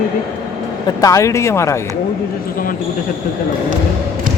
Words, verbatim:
ताळी मारा